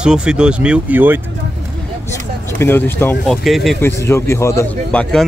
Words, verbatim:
Surf dois mil e oito. Os pneus estão ok, vem com esse jogo de rodas bacana.